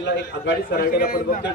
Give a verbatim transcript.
एक आघाडी सरळेला आपण बघतो